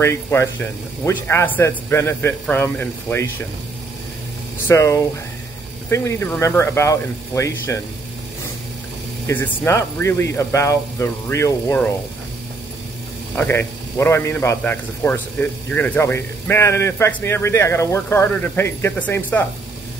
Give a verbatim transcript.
Great question. Which assets benefit from inflation? So the thing we need to remember about inflation is it's not really about the real world. Okay, what do I mean about that? Because of course it, you're going to tell me, man, it affects me every day. I got to work harder to pay, get the same stuff.